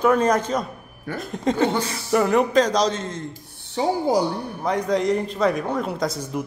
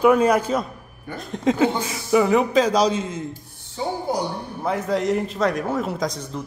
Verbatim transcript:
tornear aqui, ó. Tornei um pedal de... Só um golinho. Mas daí a gente vai ver. Vamos ver como tá esses dutos.